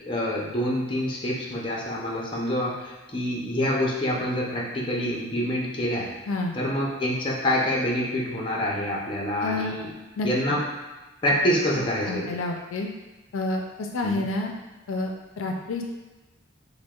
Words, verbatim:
अ, दोन तीन स्टेप्समध्ये असं आम्हाला समजवा, की ह्या गोष्टी आपण जर प्रॅक्टिकली इम्प्लिमेंट केल्या, हां. तर मग यांचा काय-काय बेनिफिट होणार आहे आपल्याला हां, आणि यांना नक्कीच. प्रॅक्टिस कसं करायचं आहे ते? सांगायला आवडेल. अ, कसं आहे हं. ना, अ, रात्री